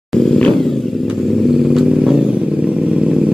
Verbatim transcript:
(no speech)